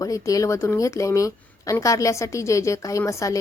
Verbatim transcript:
पळी तेल वतून घेतले मी आणि कारल्यासाठी जे जे काही मसाले